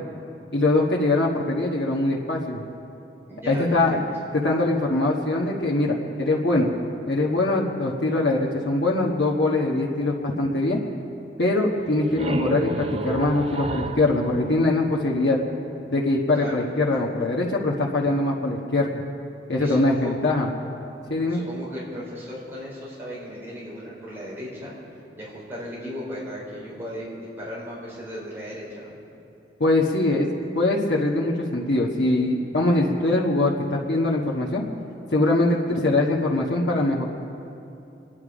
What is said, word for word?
Y los dos que llegaron a la portería llegaron muy despacio. Ahí te está, te está dando la información de que, mira, eres bueno, eres bueno, los tiros a la derecha son buenos, dos goles de diez tiros bastante bien, pero tienes que mejorar y practicar más los tiros por la izquierda, porque tienes la misma posibilidad de que dispare por la izquierda o por la derecha, pero está fallando más por la izquierda. Eso es una desventaja. Sí, dime. Supongo que el profesor con eso sabe que me tiene que poner por la derecha y ajustar el equipo para que yo pueda disparar más veces desde la derecha. Pues sí, es, puede ser de muchos sentidos. Si, vamos a decir, si tú eres el jugador que estás viendo la información, seguramente utilizarás esa información para mejorar